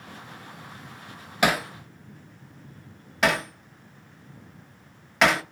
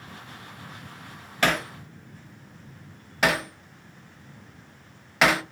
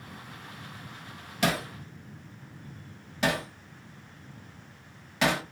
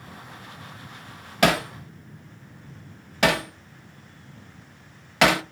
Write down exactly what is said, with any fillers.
(no speech)